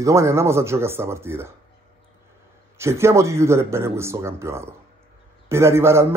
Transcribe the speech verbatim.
Domani andiamo a giocare questa partita. Cerchiamo di chiudere bene questo campionato per arrivare al